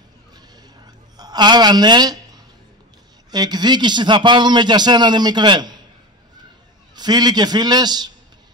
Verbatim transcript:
Άρα ναι, εκδίκηση θα πάρουμε για σένα, Νεμικβέ. Φίλοι και φίλες,